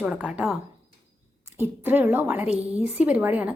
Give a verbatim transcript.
കൊടുക്കാം കേട്ടോ. ഇത്രയേ ഉള്ളൂ, വളരെ ഈസി പരിപാടിയാണ്.